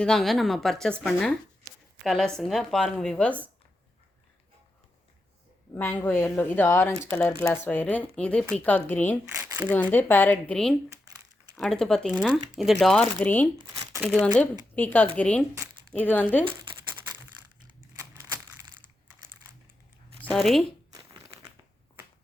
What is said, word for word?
இதுதாங்க நம்ம பர்ச்சேஸ் பண்ண கலர்ஸுங்க. பாருங்கள் வியூவர்ஸ், மேங்கோ எல்லோ, இது ஆரஞ்சு கலர் கிளாஸ் ஒயரு, இது பீகாக் க்ரீன், இது வந்து பேரட் க்ரீன், அடுத்து பார்த்திங்கன்னா இது டார்க் க்ரீன், இது வந்து பீகாக் க்ரீன், இது வந்து சாரி